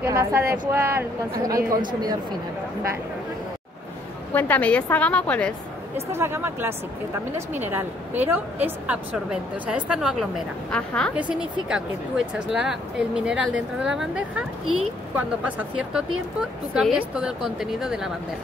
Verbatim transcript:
Que más adecua al consumidor. al consumidor final. Vale. Cuéntame, ¿y esta gama cuál es? Esta es la gama Classic, que también es mineral, pero es absorbente, o sea, esta no aglomera. Ajá. ¿Qué significa? Que tú echas la, el mineral dentro de la bandeja y cuando pasa cierto tiempo tú ¿Sí? cambias todo el contenido de la bandeja.